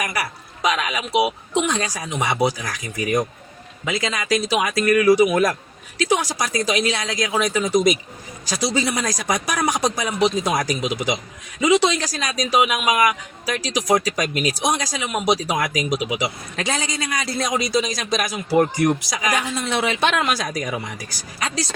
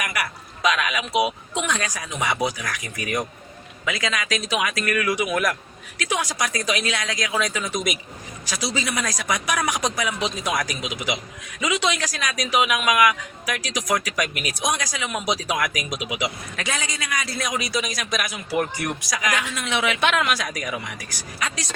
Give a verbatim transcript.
tangka para alam ko kung hanggang saan umabot ang aking video. Balikan natin itong ating nilulutong ulam. Dito nga sa parting ito ay nilalagyan ko na ito ng tubig. Sa tubig naman ay sapat para makapagpalambot nitong ating buto-buto. Lulutuin kasi natin to ng mga thirty to forty-five minutes o hanggang sa lumambot itong ating buto-buto. Naglalagay na nga din ako dito ng isang pirasong pork cube sa kadahan ng laurel para naman sa ating aromatics. At this